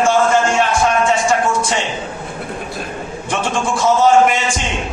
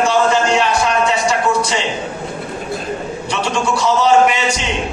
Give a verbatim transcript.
দরজা দিয়ে আসার চেষ্টা করছে। যতটুকু খবর পেয়েছি